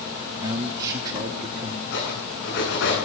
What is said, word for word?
And she tried to come.